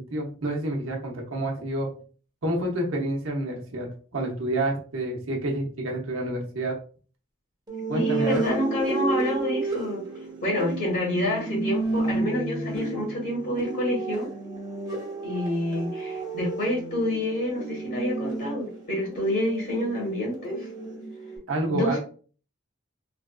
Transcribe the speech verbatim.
Tío, no sé si me quisieras contar cómo ha sido, cómo fue tu experiencia en la universidad, cuando estudiaste, si es que llegaste a estudiar en la universidad. Sí, Cuéntame ¿verdad? algo. Nunca habíamos hablado de eso. Bueno, es que en realidad hace tiempo, al menos yo salí hace mucho tiempo del colegio y después estudié, no sé si lo había contado, pero estudié diseño de ambientes. Algo, Dos, algo.